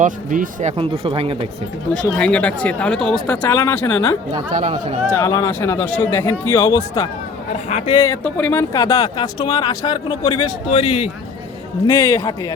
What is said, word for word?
দশ বিশ এখন দুশো ভাঙা ডাকছে, দুশো ভাঙা ডাকছে। তাহলে তো অবস্থা চালান আসে না, না চালান আসে না, চালান আসে না। দর্শক দেখেন কি অবস্থা, আর হাটে এত পরিমাণ কাদা, কাস্টমার আসার কোনো পরিবেশ তৈরি নেই হাটে।